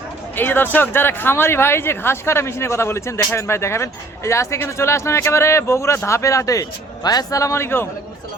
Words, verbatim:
এই যে দর্শক যারা খামারি ভাই যে ঘাস কাটা মেশিনের কথা বলেছেন দেখাবেন ভাই দেখাবেন। এই যে আজকে কিন্তু চলে আসলাম একেবারে বগুড়া ধাপের হাটে। ভাই আসসালামু আলাইকুম।